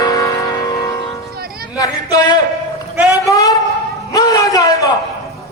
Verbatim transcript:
नहीं तो ये बेईमान मारा जाएगा।